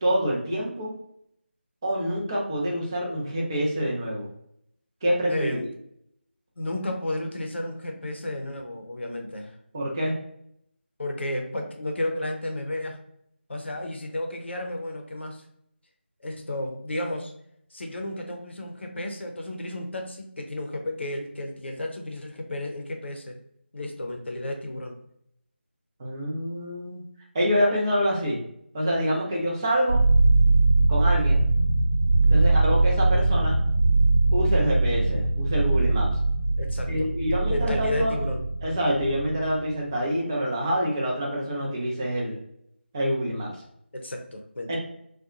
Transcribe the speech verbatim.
todo el tiempo o nunca poder usar un G P S de nuevo? ¿Qué preferiría? Eh, nunca poder utilizar un G P S de nuevo, obviamente. ¿Por qué? Porque pa- no quiero que la gente me vea. O sea, y si tengo que guiarme, bueno, ¿qué más? Esto, digamos, si yo nunca tengo que utilizar un G P S, entonces utilizo un taxi que tiene un G P S, que el, que el, que el taxi utiliza el G P S, el G P S. Listo, mentalidad de tiburón. Mm, eh, yo había pensado algo así. O sea, digamos que yo salgo con alguien, entonces hago que esa persona use el G P S, use el Google Maps. Y, Exacto. y yo mientras Mentalidad de tanto, tiburón. exacto, y yo mientras tanto estoy sentadito, relajado y que la otra persona utilice el, el Google Maps. Exacto. En-